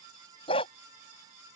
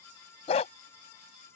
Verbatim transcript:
(no speech)